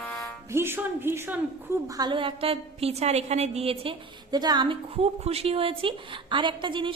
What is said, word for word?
ভীষণ ভীষণ খুব ভালো একটা ফিচার এখানে দিয়েছে, যেটা আমি খুব খুশি হয়েছি। আর একটা জিনিস